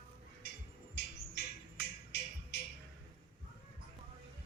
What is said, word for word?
(no speech)